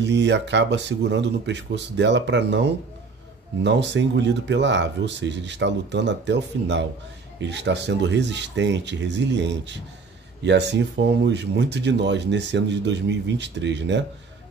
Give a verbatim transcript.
ele acaba segurando no pescoço dela para não, não ser engolido pela ave. Ou seja, ele está lutando até o final. Ele está sendo resistente, resiliente. E assim fomos muito de nós nesse ano de dois mil e vinte e três, né?